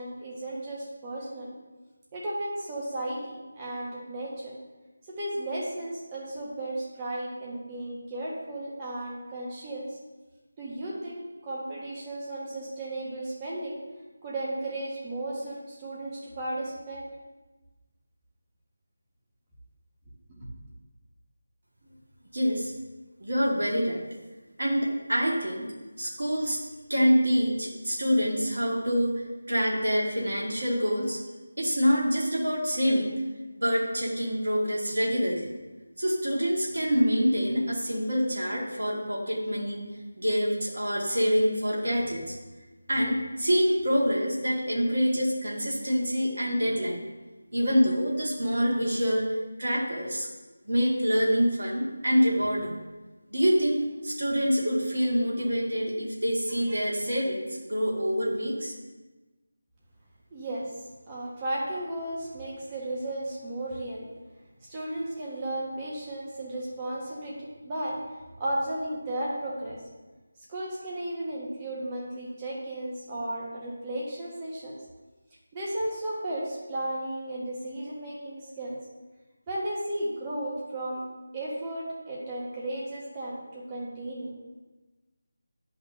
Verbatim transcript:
isn't just personal, it affects society and nature. So these lessons also builds pride in being careful and conscious. Do you think competitions on sustainable spending could encourage more stu- students to participate? Yes, you are very right. And I think schools can teach students how to track their financial goals. It's not just about saving, but checking progress regularly. So students can maintain a simple chart for pocket money, gifts, or saving for gadgets. And seeing progress that encourages consistency and deadline. Even though the small visual trackers make learning fun and rewarding. Do you think students would feel motivated if they see their savings grow over weeks? Yes, uh, tracking goals makes the results more real. Students can learn patience and responsibility by observing their progress. Schools can even include monthly check-ins or reflection sessions. This also builds planning and decision-making skills. When they see growth from effort, it encourages them to continue.